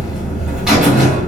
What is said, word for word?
(no speech)